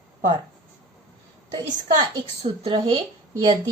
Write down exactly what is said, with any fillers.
पर। तो इसका एक सूत्र है, यदि